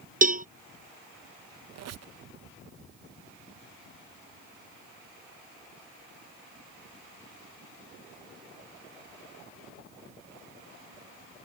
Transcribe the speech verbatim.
(no speech)